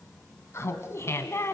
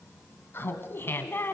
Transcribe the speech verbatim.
Okay, and that